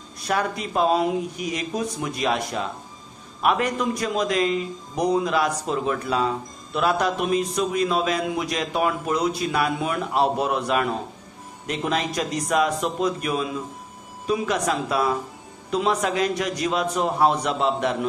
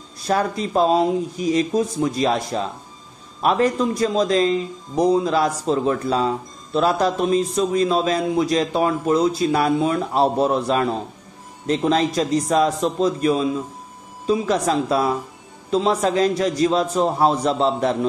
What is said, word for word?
शार्ती पावोंक ही एकूच म्हजी आशा. हांवें तुमचे मदें भोवन रास परगटलां, तर आतां तुमी सगळीं नव्यान म्हजें तोंड पळोवची नान म्हूण हांव बरो जाणो. देखून आयच्या दिसा शपथ घेवन तुमकां सांगता, तुम्हा सगळ्यांच्या जिवाचो हांव जबाबदार न्हय.